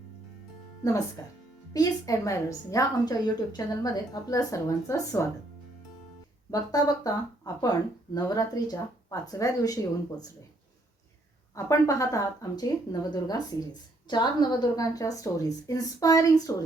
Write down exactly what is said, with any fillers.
नमस्कार, पीस ॲडमायरर्स ह्या आमच्या यूट्यूब चॅनलमध्ये आपलं सर्वांचं स्वागत. बघता बघता आपण नवरात्रीच्या पाचव्या दिवशी येऊन पोचले. आपण पाहत आहात आमची नवदुर्गा सिरीज. चार नवदुर्गांच्या स्टोरीज, इन्स्पायरिंग स्टोरीज